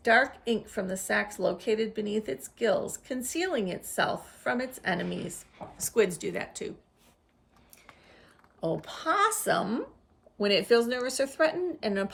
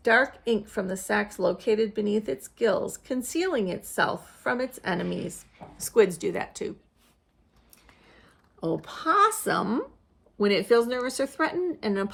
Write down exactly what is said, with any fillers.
dark ink from the sacs located beneath its gills, concealing itself from its enemies. Squids do that too. Opossum, when it feels nervous or threatened, an